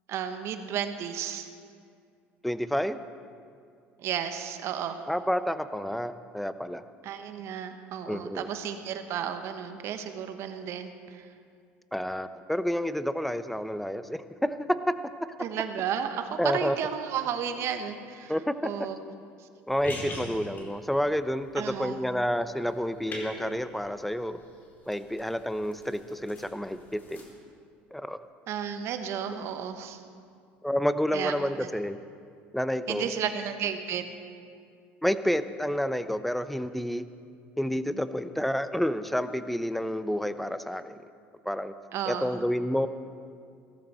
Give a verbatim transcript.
Um, mid twenties. twenty-five? Yes, oo. Ah, bata ka pa nga, kaya pala. Ayun nga, oo. Mm. Tapos single pa ako gano'n, kaya siguro gano'n din. Ah, pero ganyang edad ako layas na ako ng layas, eh. Talaga? Ako parang hindi ako makakauwi niyan. Oo. Mga mahigpit magulang mo. Sabagay dun to the point nga na Oo. sila pumipili ng career para sa'yo, mahigpit halatang strikto sila 'tsaka mahigpit, eh, oo. Ah, medyo, oo. Ah, magulang ko Kaya naman kasi, nanay Hindi ko sila gano'n ka-higpit? mahigpit ang nanay ko, pero hindi hindi to the point na siya ang pipili ng buhay para sa'kin. Parang, "Eto ang gawin Oo. mo."